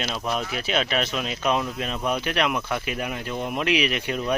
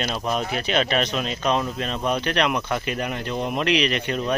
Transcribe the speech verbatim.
ભાવ થયા છે, અઢારસો ને એકાવન રૂપિયાના ભાવ છે। આમાં ખાખી દાણા જોવા મળી છે ખેડૂત